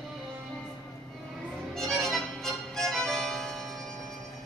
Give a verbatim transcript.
(no speech)